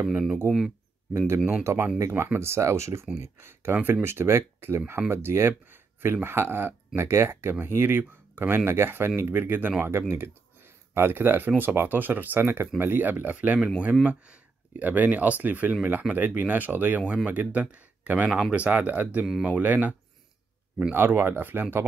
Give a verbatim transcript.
من النجوم من ضمنهم طبعا النجم احمد السقا وشريف منير. كمان فيلم اشتباك لمحمد دياب، فيلم حقق نجاح جماهيري وكمان نجاح فني كبير جدا وعجبني جدا. بعد كده ألفين وسبعتاشر سنة كانت مليئة بالافلام المهمة. اباني اصلي فيلم لاحمد عيد بيناقش قضية مهمة جدا. كمان عمرو سعد قدم مولانا من اروع الافلام طبعا.